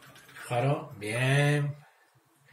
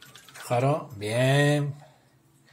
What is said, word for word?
Faro, bien.